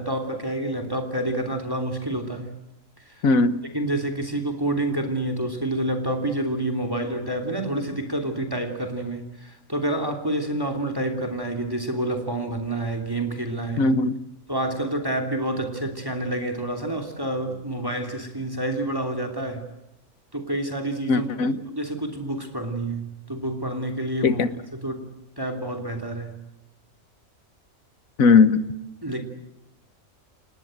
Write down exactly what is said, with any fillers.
Laptop का क्या है कि लैपटॉप कैरी करना थोड़ा मुश्किल होता है। हम्म। लेकिन जैसे किसी को कोडिंग करनी है तो उसके लिए तो लैपटॉप ही ज़रूरी है। मोबाइल और टैब में ना थोड़ी सी दिक्कत होती है टाइप करने में। तो अगर आपको जैसे नॉर्मल टाइप करना है कि जैसे बोला फॉर्म भरना है, गेम खेलना है, हम्म। तो आजकल तो टैब भी बहुत अच्छे अच्छे आने लगे हैं। थोड़ा सा ना उसका मोबाइल से स्क्रीन साइज भी बड़ा हो जाता है। तो कई सारी चीज़ों हम्म। हम्म। में जैसे कुछ बुक्स पढ़नी है तो बुक पढ़ने के लिए ठीक है। मोबाइल से तो टैब बहुत बेहतर है। हम्म। लेकिन